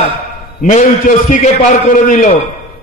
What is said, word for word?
মেরুল চস্কিকে পার করে দিল।